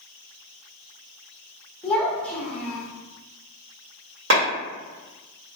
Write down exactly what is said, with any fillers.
Your turn.